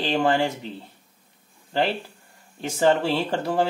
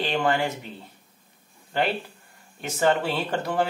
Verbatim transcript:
ए minus B, right. इस सवाल को यहीं कर दूंगा मैं।